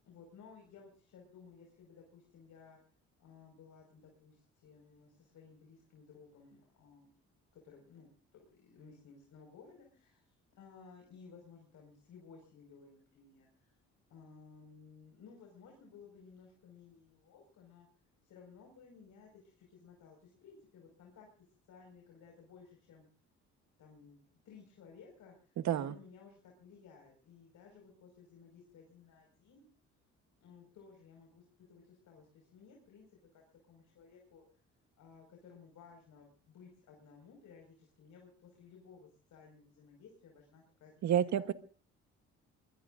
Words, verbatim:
Вот, но я вот сейчас думаю, если бы, допустим, я а, была, допустим, со своим близким другом, а, который, ну, мы с ним с одного города, а, и, возможно, там с его семьей, например, а, ну, возможно, было бы немножко менее неловко, но все равно бы меня это чуть-чуть измотало. То есть, в принципе, вот контакты социальные, когда это больше, чем там три человека, это Да. на меня уже так влияет. И даже вот после взаимодействия один на один м, тоже я могу испытывать усталость. То есть мне, в принципе, как такому человеку, а, которому важно быть одному периодически, мне вот после любого социального взаимодействия важна какая-то Я тебя компания.